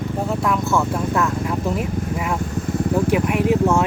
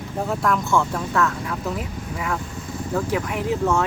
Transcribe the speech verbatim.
แล้วก็ตามขอบต่างๆนะครับตรงนี้นะครับเราเก็บให้เรียบร้อย